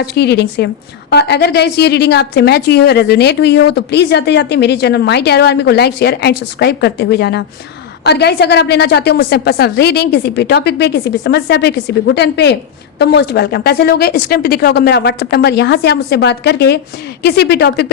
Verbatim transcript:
आज की रीडिंग से। और अगर गाइस ये रीडिंग आपसे मैच हुई हो, रेजोनेट हुई हो, तो प्लीज जाते जाते मेरे चैनल माय टैरो आर्मी को लाइक शेयर एंड सब्सक्राइब करते हुए जाना। और गाइस अगर आप लेना चाहते हो मुझसे पर्सनल रीडिंग किसी भी टॉपिक पे, किसी भी समस्या पे, किसी भी घुटन पे, तो मोस्ट वेलकम। कैसे लोगे, स्क्रीन पे दिख रहा होगा मेरा व्हाट्सएप नंबर, यहाँ से आप मुझसे बात करके किसी भी टॉपिक